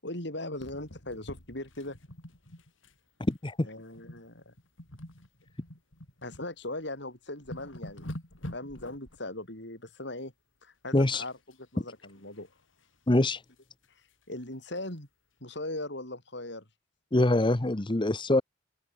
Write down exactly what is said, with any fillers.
قول لي بقى بدل ما انت فيلسوف كبير كده. آه، هسألك سؤال، يعني هو بيتسأل زمان، يعني فاهم، زمان بيتسأل بي... بس انا ايه عايز ماشي اعرف وجهة نظرك عن الموضوع. ماشي. الانسان مسير ولا مخير؟ ياه ال- السؤال